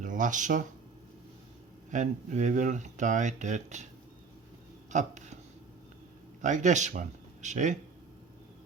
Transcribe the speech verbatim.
the lasso, and we will tie that up like this one, see?